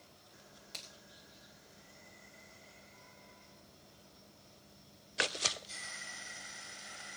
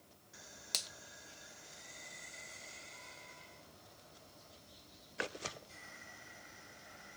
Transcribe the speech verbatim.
(no speech)